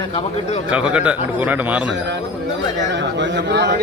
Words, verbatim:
കഫക്കെട്ട് അങ്ങോട്ട് പൂർണ്ണമായിട്ട് മാറുന്നില്ല.